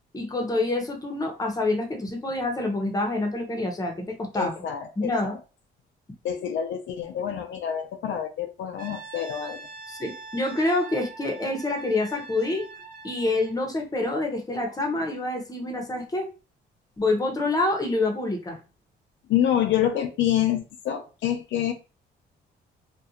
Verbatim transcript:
Y con todo y eso, tú no, a sabiendas que tú sí podías hacerlo porque estabas en la peluquería, o sea, ¿qué te costaba? Esa, esa. Nada. Decirle al día siguiente, bueno, mira, vente para ver qué podemos hacer o algo. Sí. Yo creo que es que él se la quería sacudir y él no se esperó de que es que la chama iba a decir, mira, ¿sabes qué? Voy por otro lado y lo iba a publicar. No, yo lo que pienso es que